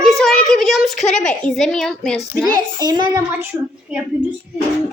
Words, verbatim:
Bir sonraki videomuz körebe. İzlemeyi unutmuyorsunuz. Bir de Eymen'le maç yapıyoruz.